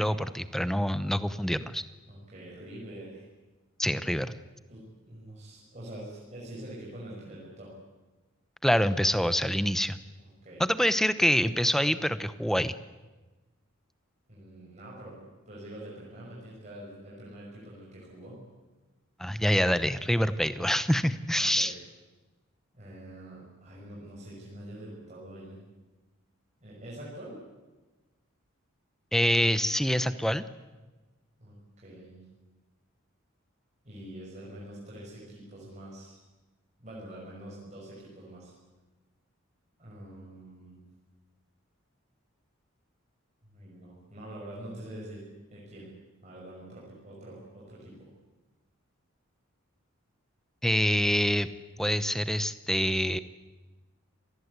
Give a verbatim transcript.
luego por ti, para no, no confundirnos. Ok, River. Sí, River. Ut- no s- o sea, es- ese es el equipo en el que debutó. Claro, empezó, o sea, al inicio. Ok. No te puedo decir que empezó ahí, pero que jugó ahí. Mm, no, pero pues digo, de primero me tienes que dar el, el primer equipo en el que jugó. Ah, ya, ya, dale, River Plate. Bueno. Ok. Eh, ay, no, no sé quién haya debutado ahí. Eh, ¿Es actual? Eh, sí, es actual. Ok. Y es de al menos tres equipos más. Bueno, de al menos dos equipos más. Am, ay, no. No, la verdad no te sé decir eh, quién. A ver, dame otro, pl- otro, otro equipo. Eh, puede ser este.